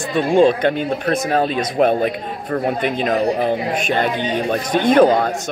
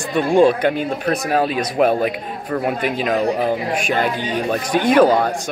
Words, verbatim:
The look, I mean the personality as well. Like, for one thing, you know, um, Shaggy likes to eat a lot, so